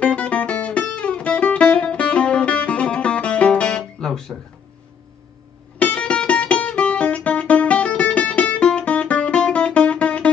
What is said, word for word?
Luister.